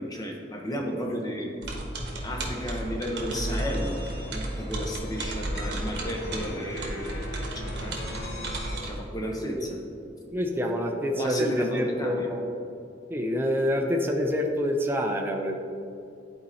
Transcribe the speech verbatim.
Cioè, parliamo proprio di Africa a livello del Sahel, della striscia tra il Maghreb e diciamo, quella altezza. Noi stiamo all'altezza del deserto, sì, all'altezza deserto del Sahara.